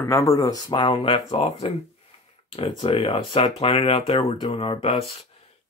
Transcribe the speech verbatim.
Remember to smile and laugh often. It's a uh, sad planet out there. We're doing our best